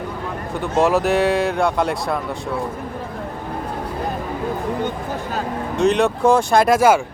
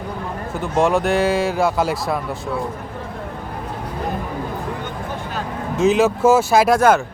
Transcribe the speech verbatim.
শুধু বলদের কালেকশন দর্শক, দুই লক্ষ ষাট হাজার